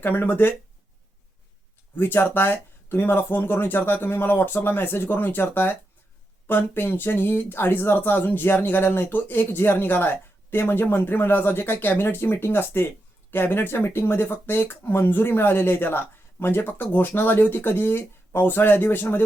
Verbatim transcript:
कमेंटमध्ये विचारताय, तुम्ही मला फोन करून विचारताय, तुम्ही मला व्हॉट्सअपला मेसेज करून विचारताय, पण पेन्शन ही अडीच हजारचा अजून जी आर निघालेला नाही. तो एक जी आर निघाला आहे, ते म्हणजे मंत्रिमंडळाचा जे काही कॅबिनेटची मिटिंग असते, कॅबिनेटच्या मिटिंगमध्ये फक्त एक मंजुरी मिळालेली आहे त्याला. म्हणजे फक्त घोषणा झाली होती कधी पावसाळी अधिवेशनामध्ये